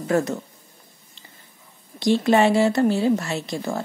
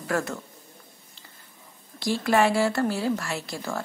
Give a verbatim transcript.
Brother. की लाया गया था मेरे भाई के द्वारा।